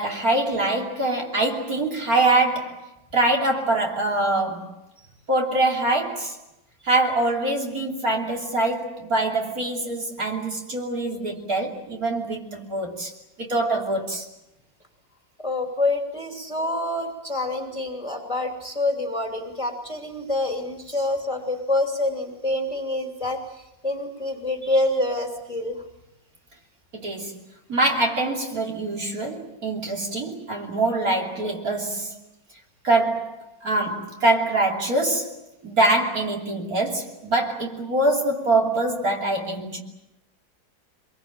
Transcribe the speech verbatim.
I like. Uh, I think I had tried a per- uh, portrait heights. Have always been fantasized by the faces and the stories they tell, even with the words, without the words. Oh, poetry is so challenging uh, but so rewarding. Capturing the inches of a person in painting is an incredible uh, skill. It is. My attempts were usual, interesting, and more likely as cur- um, caricatures than anything else. But it was the purpose that I enjoyed.